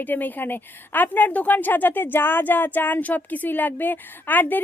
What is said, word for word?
Item এখানে আপনার দোকান সাজাতে যা যা চান সব কিছুই লাগবে। আর